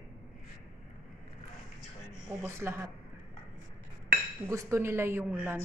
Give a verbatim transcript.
Ubos lahat. Gusto nila yung lunch.